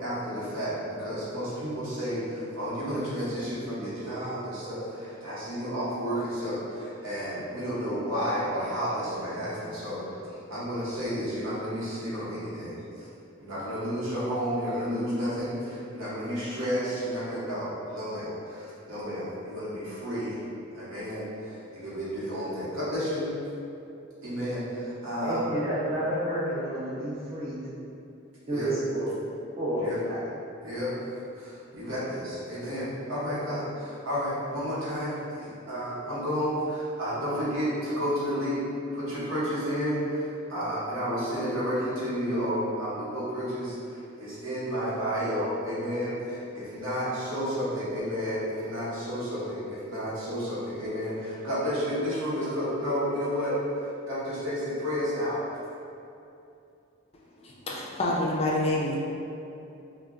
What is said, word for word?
after the fact because most people say, "Oh, you're gonna transition from your job and stuff. That's when you're off work and stuff," and we don't know why or how that's gonna happen. So I'm gonna say this: you're not gonna be sitting on anything. You're not gonna lose your home. You're not gonna lose nothing. You're not gonna be stressed. You're not gonna no, no way, no way. You're gonna be free. Amen. You're gonna be able to do your own thing. God bless you. Amen. Um, and you have nothing working. You're gonna be free to do yep. His full, full yep. life. Yep. You got this. Amen. All right, God. All right. One more time. Uh, I'm going. Uh, don't forget to go to the link, put your purchase in, uh, and I will send it directly to you. Or um, the book purchase is in my bio. Amen. If not, sow something. Amen. If not, sow something. If not, sow something. Amen. God bless you. This room is closed. No, you know what? Doctor Stacy, pray us out. Father, in the mighty name